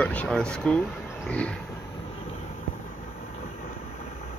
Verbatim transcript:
and school.